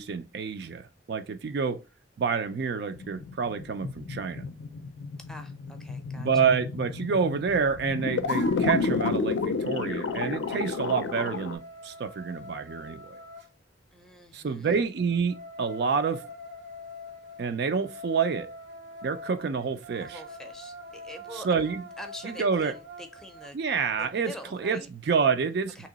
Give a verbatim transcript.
in Asia. Like if you go buy them here, like they're probably coming from China. Ah, okay, gotcha. But but you go over there and they, they catch them out of Lake Victoria, and it tastes a lot better than the stuff you're going to buy here anyway. Mm. So they eat a lot of, and they don't fillet it. They're cooking the whole fish. The whole fish. It, well, so you, I'm sure you they, go clean, to, they clean the Yeah, the it's middle, right? It's gutted. It's okay.